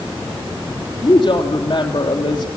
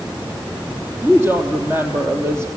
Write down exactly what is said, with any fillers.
You don't remember Elizabeth.